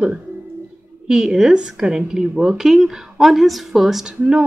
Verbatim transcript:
He is currently working on his first novel.